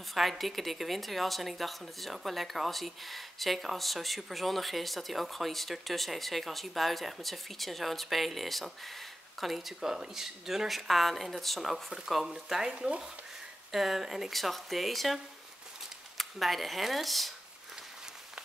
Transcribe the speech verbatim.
een vrij dikke, dikke winterjas. En ik dacht, het is ook wel lekker als hij, zeker als het zo super zonnig is, dat hij ook gewoon iets ertussen heeft. Zeker als hij buiten echt met zijn fiets en zo aan het spelen is. Dan kan hij natuurlijk wel iets dunners aan. En dat is dan ook voor de komende tijd nog. Uh, en ik zag deze bij de Hennes.